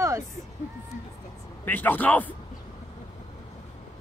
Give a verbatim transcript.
Los! Bin ich noch drauf?